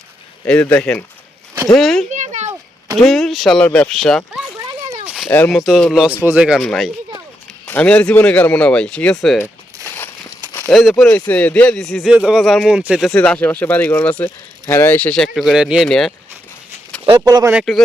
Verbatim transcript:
এই যে দেখেন শালার ব্যবসা, এর মতো লস প্রজেক্ট আর নাই, আমি আর জীবনে কারবো না ভাই, ঠিক আছে। এই যে পরে হয়েছে দিয়ে দিছি, যে যার মন চাইতেছে, আশেপাশে বাড়ি ঘর আছে, হ্যাঁ এসে একটু করে নিয়ে নিয়ে ও পোলাপান একটু করে